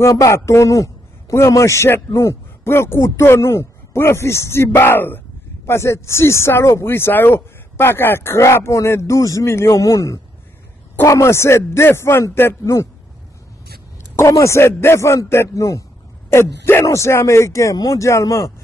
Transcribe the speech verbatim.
prend bâton nous, prend manchette nous, prend couteau nous, prend fistibal. Parce que si saloperie ça yo, pas qu'à crap, on est douze millions de monde. Commencez à défendre tête nous. Commencez à défendre tête nous. Et dénoncer Américains mondialement.